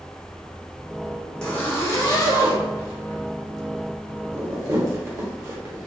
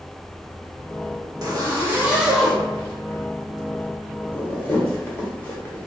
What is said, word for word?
(no speech)